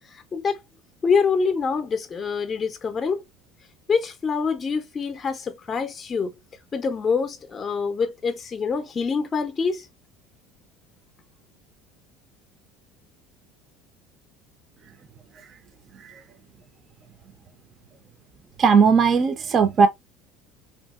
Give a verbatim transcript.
that we are only now dis- uh, rediscovering? Which flower do you feel has surprised you with the most, uh, with its you know healing qualities? Chamomile surprised